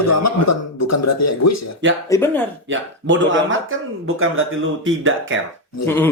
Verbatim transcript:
Bodo amat bukan bukan berarti egois ya? Ya, eh, benar. Ya, bodo, bodo amat, amat kan bukan berarti lu tidak care. Ya.